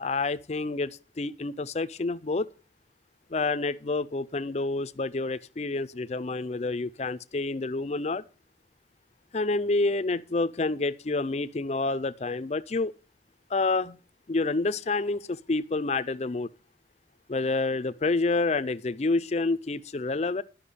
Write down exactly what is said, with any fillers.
I think it's the intersection of both. Where network open doors, but your experience determine whether you can stay in the room or not. An M B A network can get you a meeting all the time, but you, uh, your understandings of people matter the most. Whether the pressure and execution keeps you relevant.